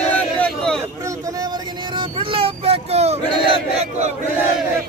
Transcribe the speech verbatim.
April ಕೊನೆಯವರೆಗೆ ನೀರು ಬಿಡಲೇಬೇಕು ಬಿಡಲೇಬೇಕು ಬಿಡಲೇಬೇಕು